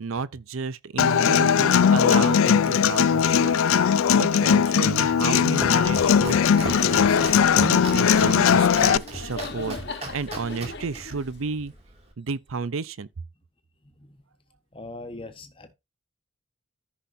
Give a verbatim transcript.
not just in allowing it to happen, but also in how we manage to succeed. Guidance, support, and honesty should be the foundation. Uh, yes,